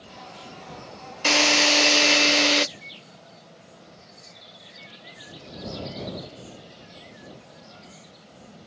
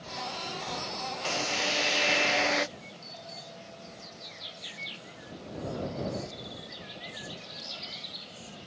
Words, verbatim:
(no speech)